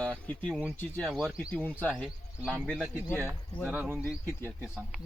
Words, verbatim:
किती उंचीची वर किती उंच आहे, लांबीला किती आहे, जरा रुंदी किती आहे ते सांग.